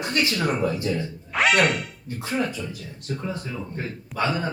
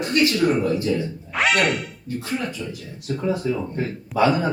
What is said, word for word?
크게 지르는 거야 이제. 그냥 큰일 났죠 이제. 진짜 큰일 났어요. 많은